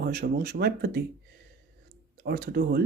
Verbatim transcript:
হর্ষবংশ ব্যাপ্যতে অর্থটো হল